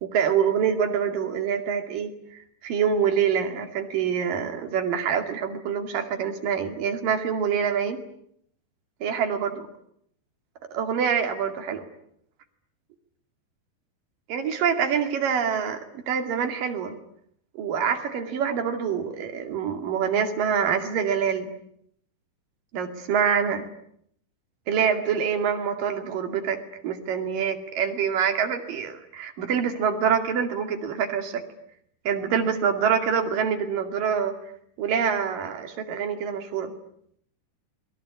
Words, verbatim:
وك... وأغنية برضه برضه اللي هي بتاعت ايه، في يوم وليلة، عارفة انتي؟ آه، زرنا حلاوة الحب كله، مش عارفة كان اسمها ايه، هي اسمها في يوم وليلة باين. هي حلوة برضه، أغنية رايقة برضه حلوة. يعني في شوية أغاني كده بتاعت زمان حلوة. وعارفة كان في واحدة برضه آه، مغنية اسمها عزيزة جلال، لو تسمع عنها، اللي هي بتقول ايه، مهما طالت غربتك مستنياك قلبي معاك، عارفة انتي؟ بتلبس نضارة كده، انت ممكن تبقى فاكرة الشكل. كانت بتلبس نضارة كده وبتغني بالنضارة، ولها شوية أغاني كده مشهورة.